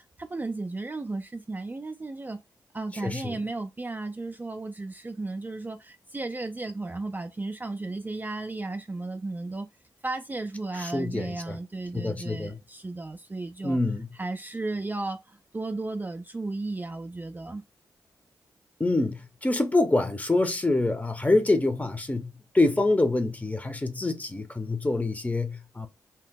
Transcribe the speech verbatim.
它不能解决任何事情啊。因为它现在这个，呃，改确实。变也没有变啊，就是说我只是可能就是说借这个借口，然后把平时上学的一些压力啊什么的，可能都发泄出来了疏解一下儿，这样。对是对对，的是的。是的，所以就嗯。还是要多多地注意啊，我觉得。嗯，就是不管说是啊，还是这句话，是对方的问题，还是自己可能做了一些，啊